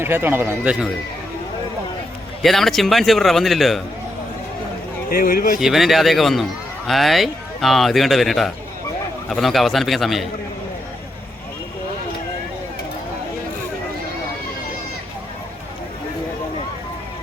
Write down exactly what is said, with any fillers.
ക്ഷേത്രമാണ് പറഞ്ഞത് ഉദ്ദേശിക്കുന്നത്. ഏതാ നമ്മുടെ ചിമ്പാൻസി ഇവിടെ വന്നില്ലല്ലോ. ശിവനും രാധയൊക്കെ വന്നു. ആയി ആ ഇത് കണ്ട വരും കേട്ടാ. അപ്പം നമുക്ക് അവസാനിപ്പിക്കാൻ സമയമായി.